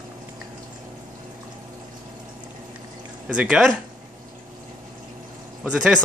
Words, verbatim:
Is it good? What's it taste like?